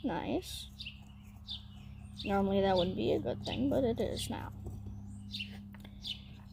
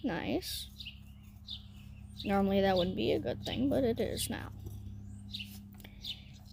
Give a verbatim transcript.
Nice. Normally that wouldn't be a good thing, but it is now.